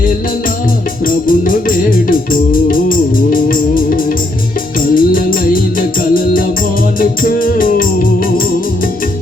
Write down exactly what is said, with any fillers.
ఎల్లలా ప్రభును వేడుకో, కల్లలైన కలల మానుకో.